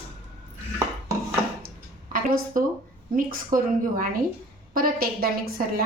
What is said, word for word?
आता वस्तू मिक्स करून घेऊ आणि परत एकदा मिक्सरला